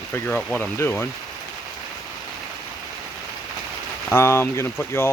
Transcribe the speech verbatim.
figure out what I'm doing. I'm going to put you all